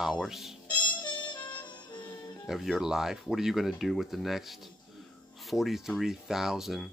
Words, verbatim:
hours of your life? What are you going to do with the next forty-three thousand